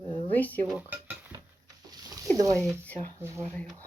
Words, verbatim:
висівок і два яйця зварила.